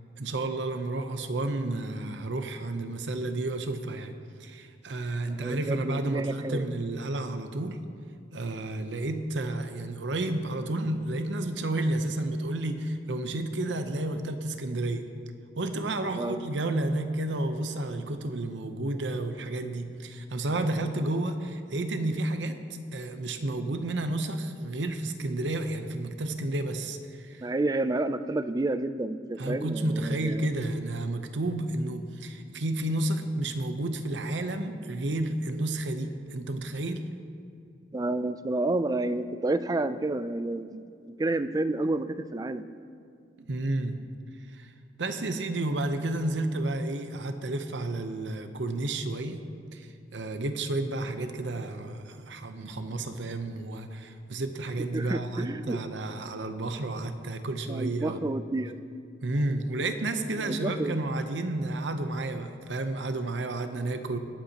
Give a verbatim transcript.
ان شاء الله لما اروح اسوان آه، هروح عند المسله دي واشوفها يعني. آه، انت عارف انا بعد ما طلعت من القلعه على طول آه، لقيت آه، يعني قريب على طول لقيت ناس بتشاور لي اساسا بتقول لي لو مشيت كده هتلاقي مكتبه اسكندريه. قلت بقى اروح اخد اه جوله هناك كده وابص على الكتب اللي موجوده والحاجات دي. انا بصراحه دخلت جوه لقيت ان في حاجات آه، مش موجود منها نسخ غير في اسكندريه، يعني في مكتبه اسكندريه بس. ما هي هي مكتبة كبيرة جدا، انا ما كنتش فاهم متخيل يعني. كده، انا مكتوب انه في في نسخ مش موجود في العالم غير النسخه دي، انت متخيل؟ ما ما- اه ما انا يعني كنت قريت حاجة عن كده يعني. كده هي فاهم من أكبر مكاتب في العالم. امم بس يا سيدي، وبعد كده نزلت بقى ايه، قعدت الف على الكورنيش شويه. آه، جبت شويه بقى حاجات كده ح- محمصه فاهم، و- وسبت الحاجات دي بقى، قعدت على على البحر وقعدت اكل على شويه البحر و... والبيت. امم ولقيت ناس كده شباب البحر. كانوا قاعدين، قعدوا معايا بقى فاهم، قعدوا معايا وقعدنا ناكل.